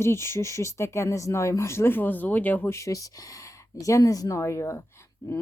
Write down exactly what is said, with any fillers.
Річ, щось таке, не знаю, можливо, з одягу щось, я не знаю.